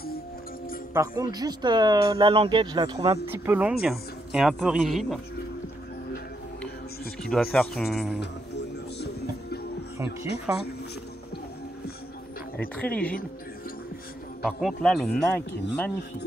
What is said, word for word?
Par contre, juste euh, la languette, je la trouve un petit peu longue et un peu rigide. C'est ce qui doit faire son, son kiff. Hein. Elle est très rigide. Par contre, là, le nain qui est magnifique.